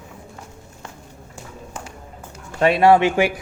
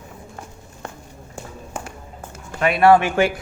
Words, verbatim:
Right now, be quick.